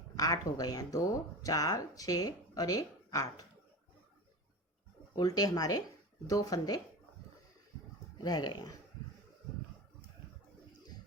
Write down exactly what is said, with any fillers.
आठ हो गए हैं, दो चार छः और एक आठ। उल्टे हमारे दो फंदे रह गए हैं।